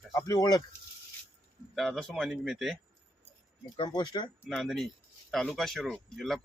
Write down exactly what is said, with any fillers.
आपली ओळख? दादा सोमानिक मेते, मुक्काम पोस्ट नांदणी, तालुका शिरूर, जिल्हा